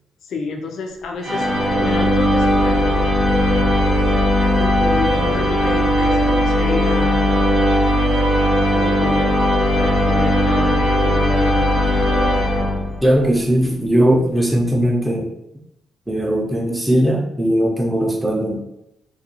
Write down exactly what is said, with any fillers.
Sí, entonces a veces me da un toque sobre como repite esta grosería Claro que sí, yo recientemente eh, rompí mi silla y no tengo respaldo.